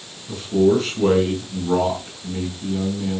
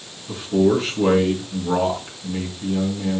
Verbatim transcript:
The floor swayed and rocked beneath the young man's